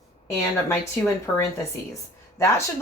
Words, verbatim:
and my two in parentheses. That should